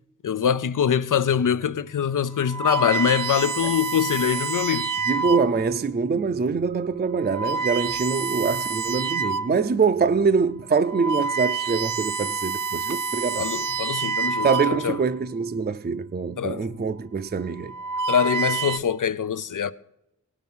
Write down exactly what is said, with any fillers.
Eu vou aqui correr pra fazer o meu, que eu tenho que resolver as coisas de trabalho. Mas valeu pelo conselho aí, viu, meu amigo? De boa, amanhã é segunda, mas hoje ainda dá para trabalhar, né? Garantindo o- a segunda no domingo. Mas de bom, fala comigo, fala comigo no WhatsApp se tiver alguma coisa para dizer depois, viu? Obrigadão. Falo, falo sim, tamo junto. Saber Tchau, como ficou tchau. a questão da segunda-feira, com, com o Tra- encontro com esse amigo aí. Trarei mais fofoca aí pra você.